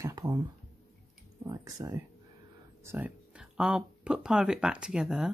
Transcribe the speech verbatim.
cap on like so. So I'll put part of it back together